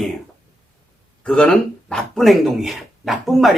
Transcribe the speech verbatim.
그거는 나쁜 행동이에요. 나쁜 말이에요.